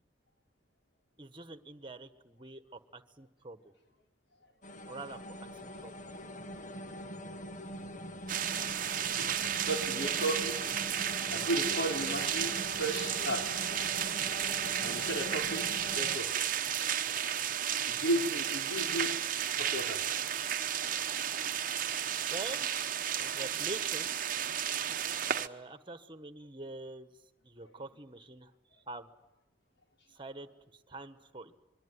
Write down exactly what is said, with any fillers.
It's just an indirect way of asking trouble, or rather, for asking trouble. Not to be a problem. I put the call in the machine, press start. And instead of talking, that's all. It gives you, it gives you okay. Well, congratulations. Uh, after so many years, your coffee machine have decided to stand for